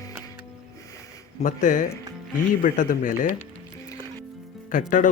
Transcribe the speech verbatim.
ಮತ್ತು ಈ ಬೆಟ್ಟದ ಮೇಲೆ ಕಟ್ಟಡ